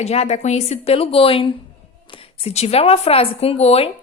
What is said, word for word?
é conhecido pelo going. Se tiver uma frase com going,